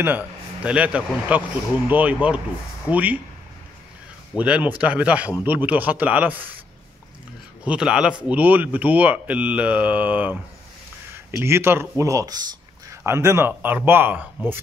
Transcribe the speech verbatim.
هنا ثلاثة كونتاكتور هونداي برضو كوري، وده المفتاح بتاعهم. دول بتوع خط العلف، خطوط العلف، ودول بتوع الهيتر والغاطس. عندنا أربعة مفتاح